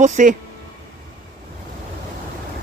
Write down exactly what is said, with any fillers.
você.